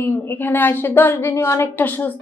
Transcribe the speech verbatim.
এখানে আসে দশ দিনই অনেকটা সুস্থ